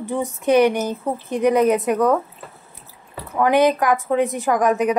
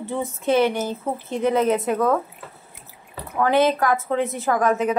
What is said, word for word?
Juice খেয়ে নেই, খুব খিদে লেগেছে গো। অনেক কাজ করেছি সকাল থেকে।